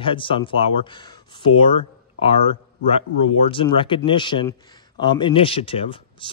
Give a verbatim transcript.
head sunflower for our re rewards and recognition um, initiative.